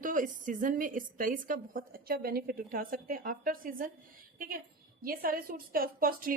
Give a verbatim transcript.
तो इस सीजन में इस प्राइस का बहुत अच्छा बेनिफिट उठा सकते हैं आफ्टर सीजन। ठीक है, ये सारे सूट्स कॉस्टली